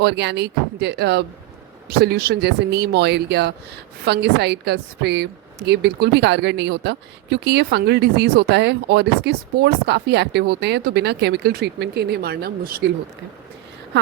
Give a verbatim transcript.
Organic solution जैसे नीम oil या fungicide का स्प्रे ये बिल्कुल भी कारगर नहीं होता, क्योंकि ये फंगल डिजीज़ होता है और इसके स्पोर्स काफ़ी एक्टिव होते हैं, तो बिना केमिकल ट्रीटमेंट के इन्हें मारना मुश्किल होता है।